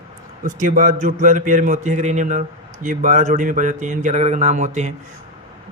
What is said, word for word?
उसके बाद जो ट्वेल्व पेयर में होती है ग्रेनियम नर्व, ये बारह जोड़ी में पाई जाती हैं। इनके अलग अलग नाम होते हैं।